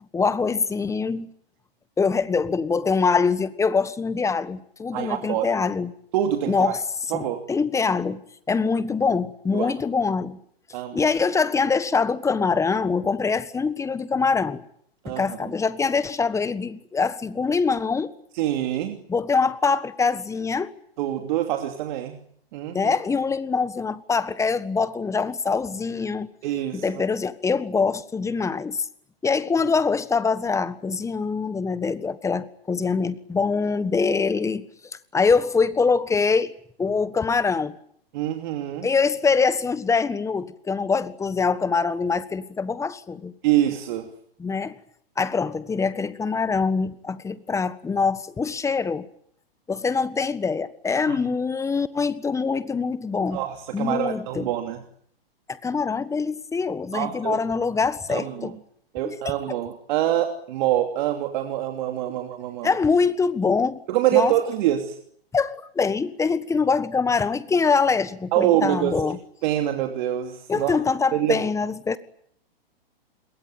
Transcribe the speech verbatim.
O arrozinho, eu re eu eu botei um alhozinho eu gosto muito de alho, tudo Ai, eu meu tem que ter adoro. alho. Tudo tem que ter alho, por Nossa, favor. tem que ter alho. É muito bom, Eu muito amo, bom alho. E amo. aí eu já tinha deixado o camarão, eu comprei assim um quilo de camarão Aham. descascado, eu já tinha deixado ele de assim, com limão, Sim, botei uma pápricazinha, tudo, eu faço isso também. Uhum. né, e um limãozinho, uma páprica, aí eu boto um- já um salzinho, um Isso. temperozinho. Eu gosto demais. E aí, quando o arroz estava já cozinhando, né, de- aquele cozinhamento bom dele, aí eu fui e coloquei o camarão. E Uhum. eu esperei assim uns dez minutos, porque eu não gosto de cozinhar o camarão demais, que ele fica borrachudo, Isso. né? Aí pronto, eu tirei aquele camarão, aquele prato. Nossa, o cheiro, você não tem ideia. É muito, muito, muito bom. Nossa, camarão é tão Muito. bom, né? É, camarão é delicioso. A gente Nossa, mora eu no lugar certo. amo. Eu amo. Amo. Amo, amo, amo, amo, amo, amo, amo, É amo. muito bom. Eu comeria Nossa, todos os dias. bem, tem gente que não gosta de camarão. E quem é alérgico, Oh, meu Deus, que coitado? pena, meu Deus. Eu tenho Nossa, tanta seria. pena das pessoas.